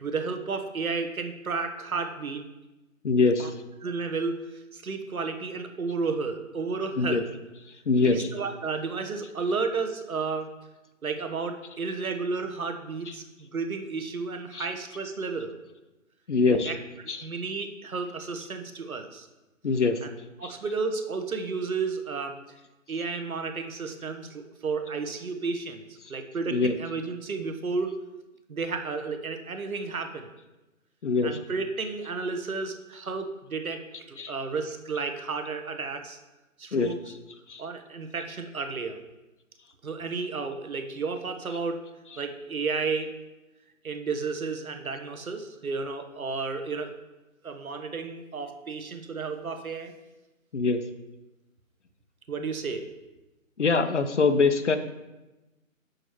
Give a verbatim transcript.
With the help of A I, can track heartbeat, Yes. oxygen level, sleep quality, and overall overall Yes. health. These Yes. devi- uh, devices alert us uh, like about irregular heartbeats, breathing issue, and high stress level. They Yes. act like mini health assistants to us. Yes. And hospitals also uses uh, A I monitoring systems for I C U patients, like predicting Yes. emergency before they ha- uh, like any- anything happen. Yes. And predicting analysis help detect uh, risk like heart attacks, Yes. strokes, or infection earlier. So, any uh, like your thoughts about like A I in diseases and diagnosis, you know, or you know, uh, monitoring of patients with the help of A I? Yes. What do you say? Yeah. Uh, so basically,